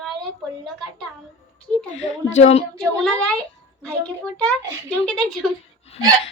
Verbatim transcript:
আরে পড়লো কাটা কি তা যমুনা যমুনা দেয় ভাইকে ফোঁটা জমকে দেয়